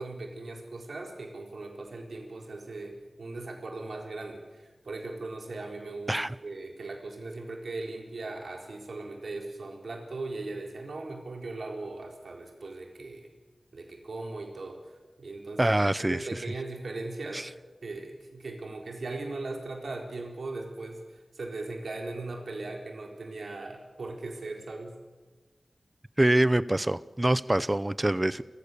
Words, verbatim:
en pequeñas cosas que conforme pasa el tiempo se hace un desacuerdo más grande. Por ejemplo, no sé, a mí me gusta que, que la cocina siempre quede limpia, así solamente hayas usado un plato y ella decía, no, mejor yo lavo hasta después de que, de que como y todo. Y entonces, Ah, sí, sí, sí. pequeñas diferencias que, que como que si alguien no las trata a tiempo, después se desencadena en una pelea que no tenía por qué ser, ¿sabes? Sí, me pasó. Nos pasó muchas veces.